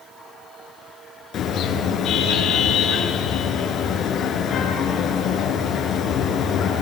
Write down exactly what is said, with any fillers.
(no speech)